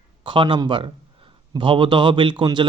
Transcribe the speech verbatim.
খ নম্বর ভবদহ বিল কোন জেলায়